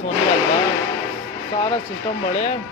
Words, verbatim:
सोने लगता सारा सिस्टम बढ़िया।